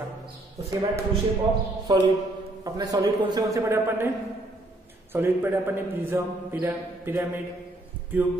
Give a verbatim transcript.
उसके बाद true shape of solid, अपने सॉलिड कौन से कौन से पढ़े अपन ने, सॉलिड पढ़े अपन ने प्रिज्म, पिरामिड, क्यूब,